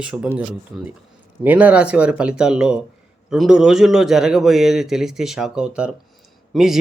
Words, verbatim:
శుభం జరుగుతుంది. మీనరాశి వారి ఫలితాల్లో రెండు రోజుల్లో జరగబోయేది తెలిస్తే షాక్ అవుతారు. మీ